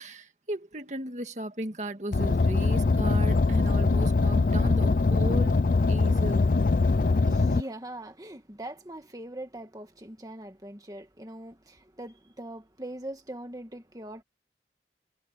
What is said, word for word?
He pretended the shopping cart was a race car and almost knocked down the whole easel. Yeah, that's my favorite type of Chinchan adventure. You know, that the places turned into chaos